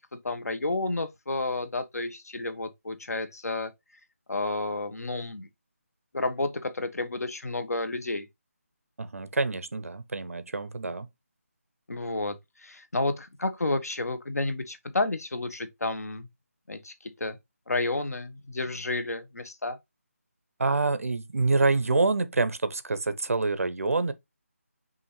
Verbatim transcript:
каких-то там районов, э, да, то есть или вот получается, э, ну, работы, которые требуют очень много людей. Мгм. Конечно, да, понимаю, о чем вы, да. Вот. Но вот к как вы вообще, вы когда-нибудь пытались улучшить там эти какие-то районы, где в жили, места? А, и не районы, прям, чтобы сказать, целые районы.